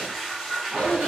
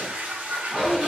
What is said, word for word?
(no speech)